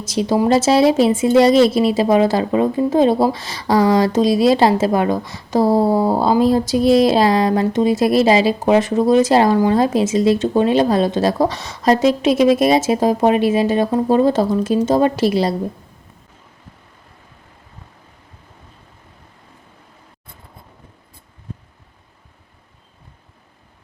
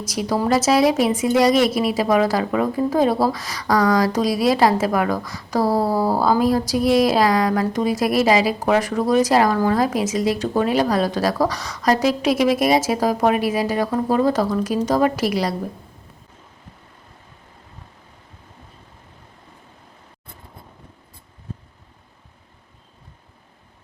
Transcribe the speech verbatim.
তোমরা চাইলে পেন্সিল দিয়ে আগে এঁকে নিতে পারো, তারপরেও কিন্তু এরকম তুলি দিয়ে টানতে পারো। তো আমি হচ্ছে গিয়ে মানে তুলি থেকেই ডাইরেক্ট করা শুরু করেছি, আর আমার মনে হয় পেন্সিল দিয়ে একটু করে নিলে ভালো হতো। দেখো হয়তো একটু এঁকে বেঁকে গেছে, তবে পরে ডিজাইনটা যখন করবো তখন কিন্তু আবার ঠিক লাগবে।